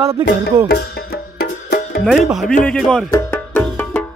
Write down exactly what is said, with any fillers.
अपने घर को नई भाभी लेके और